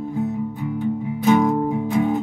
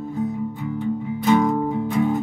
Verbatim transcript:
(no speech)